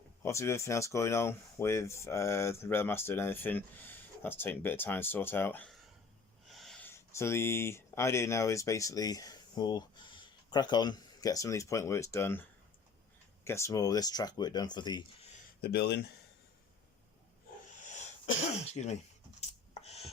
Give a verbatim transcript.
Obviously with everything else going on with uh, the Railmaster and everything, that's taken a bit of time to sort out. So the idea now is basically we'll crack on, get some of these point works done, get some more of this track work done for the, the building. Excuse me.